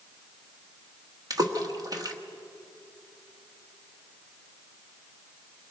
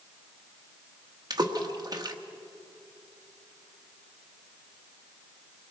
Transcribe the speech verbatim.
(no speech)